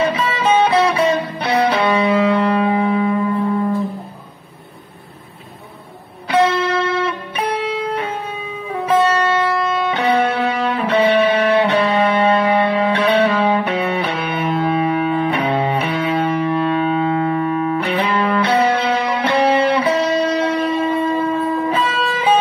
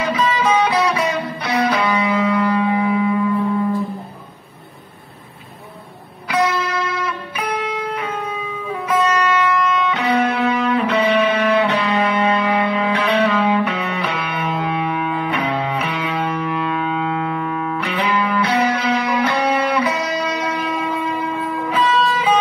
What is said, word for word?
(no speech)